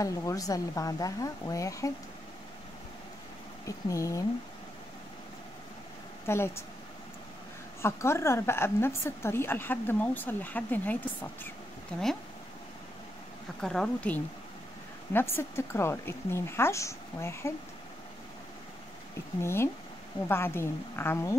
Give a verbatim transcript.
الغرزة اللي بعدها واحد اتنين تلاتة. هكرر بقى بنفس الطريقة لحد ما اوصل لحد نهاية السطر. تمام، هكرره تاني نفس التكرار. اتنين حشو، واحد اتنين، وبعدين عمود